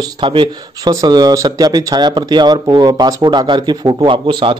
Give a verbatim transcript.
स्थापित स्व सत्यापित छाया प्रतियां और पासपोर्ट आकार की फोटो आपको साथ